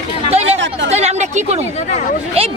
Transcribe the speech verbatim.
তাইলে তাইলে আমরা কি করব? এই